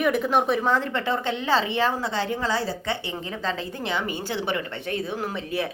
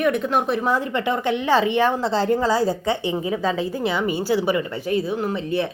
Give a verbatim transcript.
എടുക്കുന്നവർക്ക് ഒരുമാതിരിപ്പെട്ടവർക്കെല്ലാം അറിയാവുന്ന കാര്യങ്ങളാണ് ഇതൊക്കെ. എങ്കിലും ദാണ്ട ഇത് ഞാൻ മീൻ ചെതുമ്പലുണ്ട്, പക്ഷേ ഇതൊന്നും വലിയ